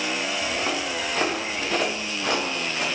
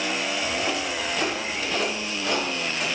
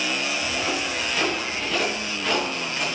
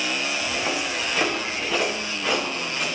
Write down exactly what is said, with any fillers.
(no speech)